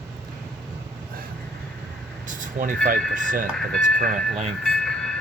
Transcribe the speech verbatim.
twenty-five percent of its current length